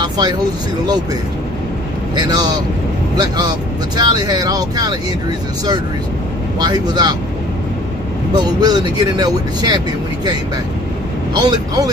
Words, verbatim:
I fight Josecito Lopez. And uh, Black, uh, Vitali had all kind of injuries and surgeries while he was out, but was willing to get in there with the champion when he came back. Only, only